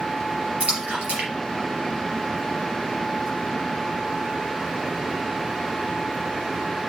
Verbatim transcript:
(no speech)